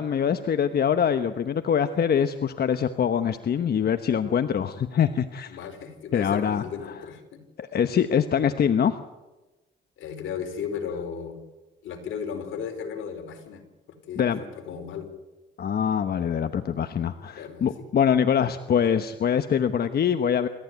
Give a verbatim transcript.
Me iba a despedir de ti ahora y lo primero que voy a hacer es buscar ese juego en Steam y ver si lo encuentro. Vale, ¿qué te Que decía cuando ahora... te encuentres? eh, sí, está en Steam, ¿no? Eh, creo que sí, pero la, creo que lo mejor es descargarlo de la página, De porque está la... como malo. Ah, vale, de la propia página. Claro que Bu- sí. Bueno, Nicolás, pues voy a despedirme por aquí, voy a ver